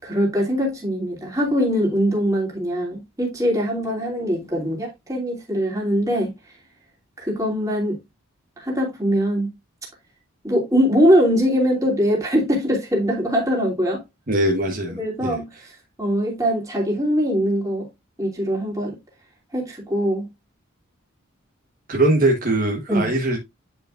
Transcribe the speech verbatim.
그럴까 생각 중입니다. 하고 있는 운동만 그냥 일주일에 한 번 하는 게 있거든요. 테니스를 하는데 그것만 하다 보면 뭐 음, 몸을 움직이면 또 뇌 발달도 된다고 하더라고요. 네, 맞아요. 그래서 예. 어, 일단 자기 흥미 있는 거 위주로 한번 해주고. 그런데 그 네. 아이를